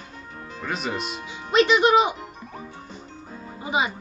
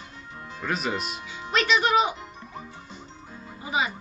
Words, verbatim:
What is this? Wait, there's little... Hold on.